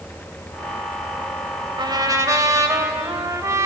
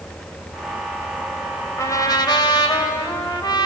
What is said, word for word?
(no speech)